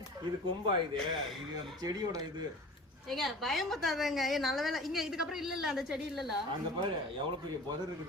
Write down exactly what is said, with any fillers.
இது கொம்பா இது இது அந்த செடியோட இது ஏங்க பயம் பத்தாதங்க. நல்ல வேளை இங்க இதுக்கு அப்புறம் இல்ல இல்ல அந்த செடி இல்லல. அந்த பாரு எவ்வளவு பெரிய புதர் இருக்குது.